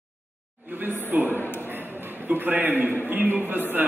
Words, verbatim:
E o vencedor do prémio Inovação